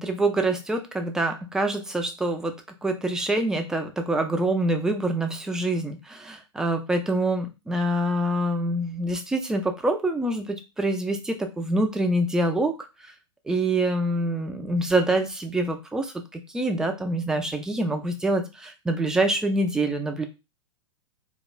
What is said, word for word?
Тревога растет, когда кажется, что вот какое-то решение- это такой огромный выбор на всю жизнь. А, поэтому, ам, действительно попробуй, может быть, произвести такой внутренний диалог и, м, задать себе вопрос: вот какие, да, там, не знаю, шаги я могу сделать на ближайшую неделю, на бле